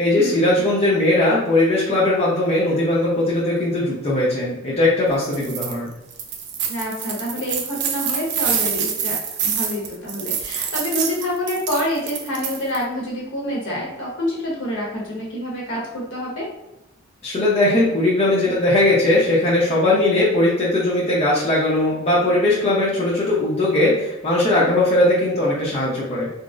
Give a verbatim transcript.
এই যে সিরাজগঞ্জের মেয়েরা পরিবেশ ক্লাবের মাধ্যমে নদী ভাঙন প্রতিরোধে কিন্তু যুক্ত হয়েছেন, এটা একটা বাস্তবিক উদাহরণ। আচ্ছা, তাহলে এই ঘটনা হয়েছে অলরেডি, ভালোই তো। তাহলে তবে নদী ভাঙনের পরে যে স্থানীয়দের আগ্রহ যদি কমে যায় তখন সেটা ধরে রাখার জন্য কিভাবে কাজ করতে হবে? আসলে দেখেন, কুড়িগ্রামে যেটা দেখা গেছে সেখানে সবাই মিলে পরিত্যক্ত জমিতে গাছ লাগানো বা পরিবেশ ক্লাবের ছোট ছোট উদ্যোগে মানুষের আগ্রহ ফেরাতে কিন্তু অনেকটা সাহায্য করে।